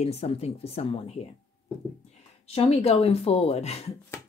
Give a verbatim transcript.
in something for someone here. Show me going forward.